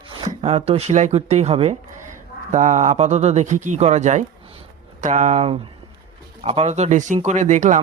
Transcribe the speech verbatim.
তো সেলাই করতেই হবে। তা আপাতত দেখি কি করা যায়। তা আপাতত ড্রেসিং করে দেখলাম